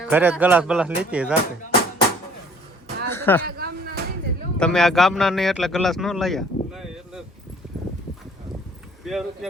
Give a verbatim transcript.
ઘરે જ ગ્લાસ બલાસ લેતી જાતે તમે આ ગામના નહીં એટલે ગ્લાસ ન લાયા બે રૂપિયા